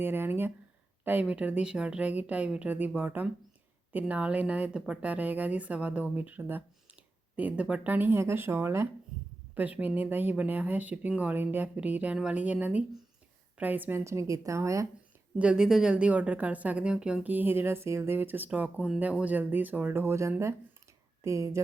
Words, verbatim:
ਰਹਿਣਗੀਆਂ। ਢਾਈ ਮੀਟਰ ਦੀ ਸ਼ਰਟ ਰਹੇਗੀ, ਢਾਈ ਮੀਟਰ ਦੀ ਬਾਟਮ ਤੇ ਨਾਲ ਇਹਨਾਂ ਦੇ ਦੁਪੱਟਾ ਰਹੇਗਾ ਜੀ ਸਵਾ ਦੋ ਮੀਟਰ ਦਾ। ਤੇ ਦੁਪੱਟਾ ਨਹੀਂ ਹੈਗਾ, ਸ਼ਾਲ ਹੈ, ਪਸ਼ਮੀਨੇ ਦਾ ਹੀ ਬਣਿਆ ਹੋਇਆ। ਸ਼ਿਪਿੰਗ ਆਲ ਇੰਡੀਆ ਫ੍ਰੀ ਰਹਿਣ ਵਾਲੀ ਹੈ। ਇਹਨਾਂ ਦੀ ਪ੍ਰਾਈਸ ਮੈਂਸ਼ਨ ਕੀਤਾ ਹੋਇਆ। ਜਲਦੀ ਤੋਂ ਜਲਦੀ ਆਰਡਰ ਕਰ ਸਕਦੇ ਹੋ ਕਿਉਂਕਿ ਇਹ ਜਿਹੜਾ ਸੇਲ ਦੇ ਵਿੱਚ ਸਟਾਕ ਹੁੰਦਾ ਉਹ ਜਲਦੀ ਸੋਲਡ ਹੋ ਜਾਂਦਾ ਤੇ